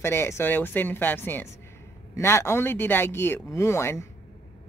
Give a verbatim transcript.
for that, so that was seventy-five cents. Not only did I get one,